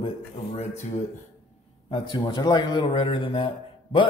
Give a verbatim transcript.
bit of red to it. Not too much. I'd like a little redder than that. But